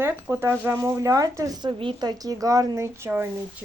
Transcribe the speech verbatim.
Та замовляйте собі такий гарний чайничок.